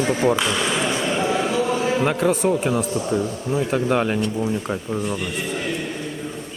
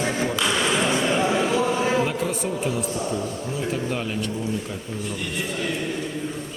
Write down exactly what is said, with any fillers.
до порту. На кросовки наступив, ну і так далі, не буду вникати подробності.